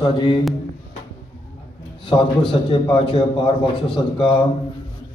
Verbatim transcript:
जी सतगुर सच्चे पातशाह पार बख्शो सदका